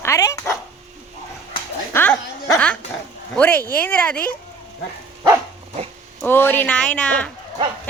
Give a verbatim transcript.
అరే ఒరే ఏందిరా అది? ఓరి నాయనా